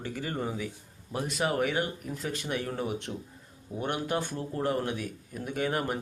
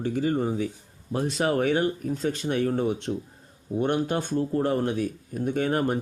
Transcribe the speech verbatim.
డిగ్రీలు ఉన్నది. బహుశా వైరల్ ఇన్ఫెక్షన్ అయి ఉండవచ్చు. ఊరంతా ఫ్లూ కూడా ఉన్నది. ఎందుకైనా మంచి